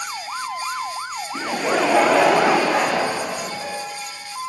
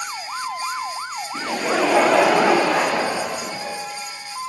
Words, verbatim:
(no speech)